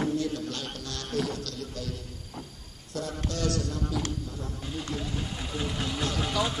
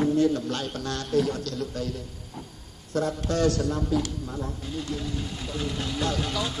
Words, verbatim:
មានតម្លៃបណ្ណាគេយកចេះលុបដីនេះស្រាប់តែសន្លំពីមកឡងនេះយើងទៅតាមតោត